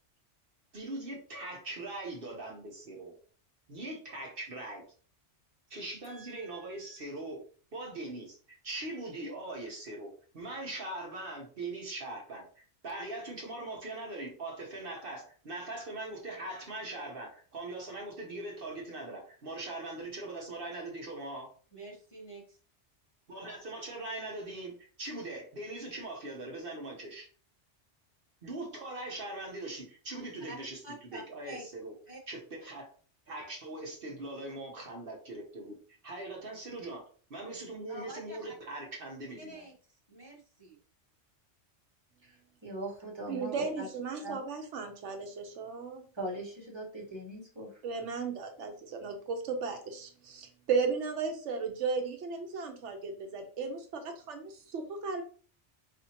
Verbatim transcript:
دیروز یه تکرای دادن به سرو، یه تکرای کشیدن زیر این آقای سرو با دنیز. چی بودی آقای سرو؟ من شهروند، دنیز شهروند، بقیه‌تون که ما رو مافیا نداریم. عاطفه نفس نفس به من گفته حتما شهروند، کامیاسا من گفته دیگه به تارگتی ندارم. ما رو شهروند دارین، چرا با دست ما رأی ندادین شما؟ مرسی نکس. با دست ما چرا رأی ندادین؟ چی بوده؟ دنیزو کی مافیا داره؟ بزن رو ماکش. دو تا رأی شهروندی داشتی، چی بودی تو دک نشستی تو دک آقای سرو که به فکت و استدلالای ما خندت گرفته بود؟ حقیقتا سرو جان من مثل تو مور مثل مور پرکنده میبینم. مرسی. یا خدا ما دنیز من صحبت کنم چالششو چالششو داد به دنیز، گفت به من داد عزیزان، گفت تو بعدش. ببین آقای سرو جای دیگه که نمیذارم تارگت بزنی، امروز فقط خانم سوها قرار